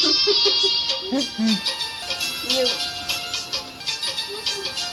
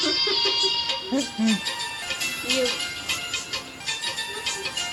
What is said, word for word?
You.